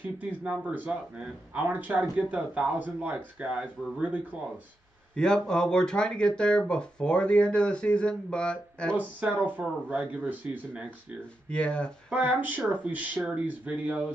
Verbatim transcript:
keep these numbers up, man. I want to try to get to a thousand likes, guys. We're really close. Yep, uh, we're trying to get there before the end of the season, but... We'll settle for a regular season next year. Yeah. But I'm sure if we share these videos